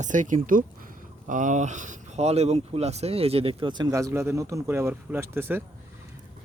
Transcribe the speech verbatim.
আছে কিন্তু ফল এবং ফুল আছে। এই যে দেখতে পাচ্ছেন গাছগুলোতে নতুন করে আবার ফুল আসতেছে।